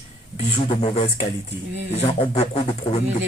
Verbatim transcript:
bijoux de mauvaise qualité. Oui, les gens ont beaucoup de problèmes oui, de